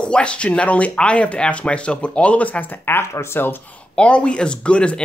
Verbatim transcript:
question not only I have to ask myself, but all of us has to ask ourselves, are we as good as